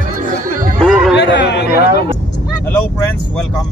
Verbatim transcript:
Hello friends, welcome